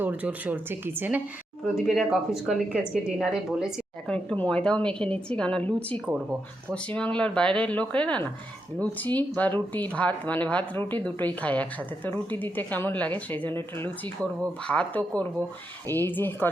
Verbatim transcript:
তোড়জোড় চলছে কিচেনে। প্রদীপের এক অফিস কলিগকে আজকে ডিনারে বলেছি এখন একটু ময়দাও মেখে নিচ্ছি, কেন লুচি করব। পশ্চিমবাংলার বাইরের লোকেরা না লুচি বা রুটি ভাত মানে ভাত রুটি দুটোই খায় একসাথে, তো রুটি দিতে কেমন লাগে, সেই জন্য একটু লুচি করব, ভাতও করব। এই যে